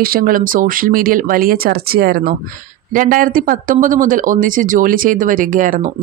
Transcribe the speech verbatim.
വിഷയങ്ങളും സോഷ്യൽ മീഡിയയിൽ വലിയ ചർച്ചയായിരുന്നു. രണ്ടായിരത്തി പത്തൊമ്പത് മുതൽ ഒന്നിച്ച് ജോലി ചെയ്തു വരികയായിരുന്നു.